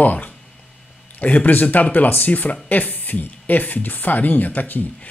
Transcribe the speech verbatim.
é representado pela cifra F, F de farinha, tá aqui.